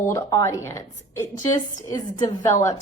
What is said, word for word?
old audience. It just is developed